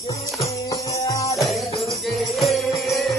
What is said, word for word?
(no speech)